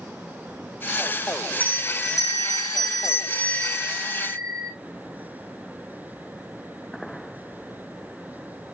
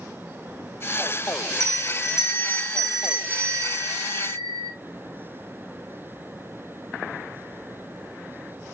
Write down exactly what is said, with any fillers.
(no speech)